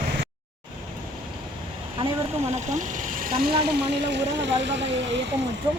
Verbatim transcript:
அனைவருக்கும் வணக்கம். தமிழ்நாடு மாநில ஊரக வாழ்வாதார இயக்கம் மற்றும்